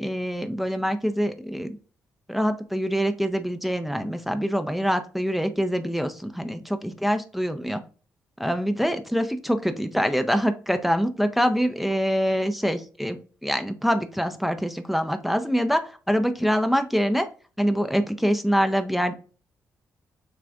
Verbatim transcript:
eee, böyle merkezi, eee, rahatlıkla yürüyerek gezebileceğin yer mesela bir Roma'yı rahatlıkla yürüyerek gezebiliyorsun. Hani, çok ihtiyaç duyulmuyor. Eee, bir de trafik çok kötü İtalya'da hakikaten. Mutlaka bir, eee, şey, eee, yani public transportation kullanmak lazım ya da araba kiralamak yerine, hani, bu application'larla bir yer